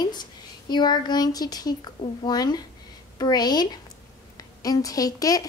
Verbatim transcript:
You are going to take one braid and take it